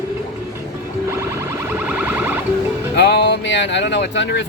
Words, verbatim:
Oh man, I don't know. It's under his